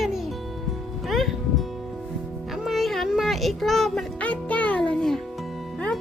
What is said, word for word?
นี่ฮะทำไมหันมาอีกรอบมันอ้าจ้าเลยเนี่ย